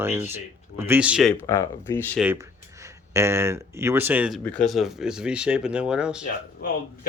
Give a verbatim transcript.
V shape, uh, V shape, and you were saying it's because of it's V shape, and then what else? Yeah, well.